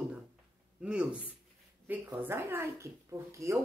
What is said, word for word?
News, because I like it, porque eu